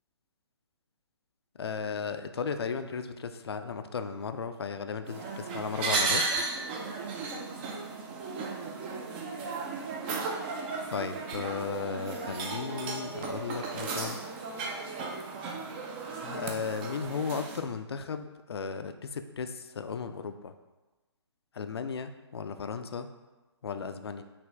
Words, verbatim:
آآ إيطاليا تقريبًا كسبت كأس العالم أكتر من مرّة، فهي غالبًا كسبت كأس العالم أربع مرات. طيب آه، خلّيني أقول لك مثلًا آآ مين هو أكتر منتخب آآ كسب كأس أمم أوروبا؟ ألمانيا والّا فرنسا والّا أسبانيا؟